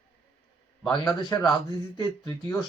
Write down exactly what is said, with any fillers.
বাংলাদেশের রাজনীতিতে তৃতীয়